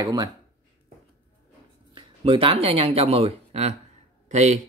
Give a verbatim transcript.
của mình mười tám nhân nhân cho mười à, thì